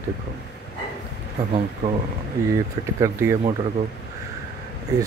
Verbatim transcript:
देखो अब हमको ये फिट कर दिया मोटर को।